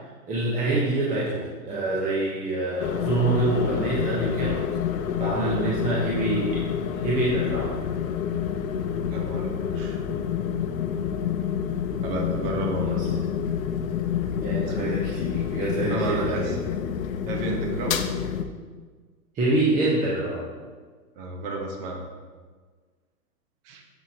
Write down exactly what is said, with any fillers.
الأغاني الجديدة بتاعتهم آآ زي جون مورجان والأغنية تقريبًا كانت عامل أغنية اسمها heavy heavy in the ground. لأ ما اعرفوش. هابقى أجربها بس. يعني أنت فايتك كتير بجد فايتك كتير بس. heavy in the ground؟ heavy in the ground. هاجرب أسمعها.